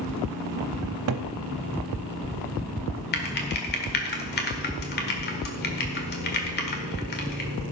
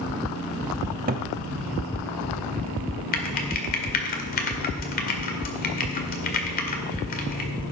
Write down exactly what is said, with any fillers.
(no speech)